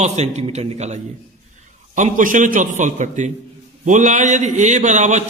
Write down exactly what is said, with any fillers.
नौ centimetre निकाला। ये हम क्वेश्चन में चौथा सॉल्व करते हैं। बोल रहा है यदि a बराबर